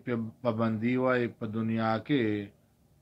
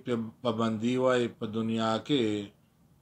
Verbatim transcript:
पाबंदी वाई पे दुनिया के